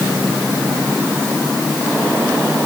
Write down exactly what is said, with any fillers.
(no speech)